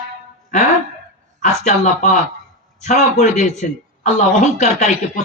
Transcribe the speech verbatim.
হ্যাঁ, আজকে আল্লাহ পাক ছাড়াও করে দিয়েছেন। আল্লাহ অহংকারকারীকে